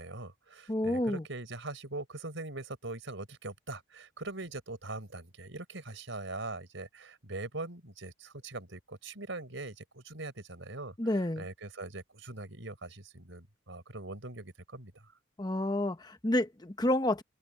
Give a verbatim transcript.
예요. 네 오. 그렇게 이제 하시고 '그 선생님에서 더 이상 얻을 게 없다.' 그러면 이제 또 다음 단계 이렇게 가셔야 이제 매번 이제 성취감도 있고 취미라는 게 이제 꾸준해야 되잖아요. 네. 예 그래서 이제 꾸준하게 이어가실 수 있는 어 그런 원동력이 될 겁니다. 아 근데 그런 것 같아요.